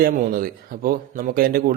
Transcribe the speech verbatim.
ചെയ്യാൻ പോകുന്നത്. അപ്പോൾ നമുക്ക് അതിൻ്റെ കൂടെ